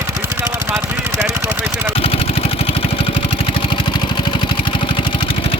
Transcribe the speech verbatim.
This is our Madhi, very professional.